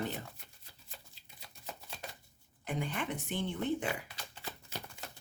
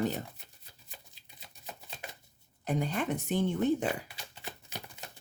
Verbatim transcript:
you. And they haven't seen you either.